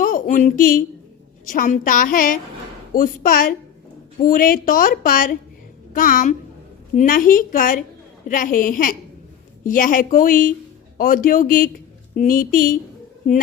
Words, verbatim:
जो उनकी क्षमता है उस पर पूरे तौर पर काम नहीं कर रहे हैं। यह कोई औद्योगिक नीति